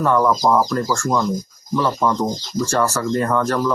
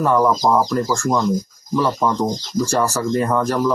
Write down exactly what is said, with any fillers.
ਨਾਲ ਆਪਾਂ ਆਪਣੇ ਪਸ਼ੂਆਂ ਨੂੰ ਮਲੱਪਾਂ ਤੋਂ ਬਚਾ ਸਕਦੇ ਹਾਂ ਜਾਂ